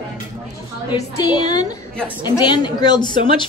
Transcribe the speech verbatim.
There's Dan. Yes. And Dan grilled so much